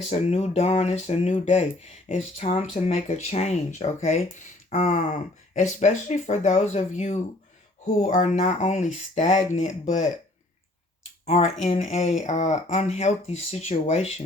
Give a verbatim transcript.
It's a new dawn. It's a new day. It's time to make a change, okay? Um, especially for those of you who are not only stagnant, but are in a uh, unhealthy situation.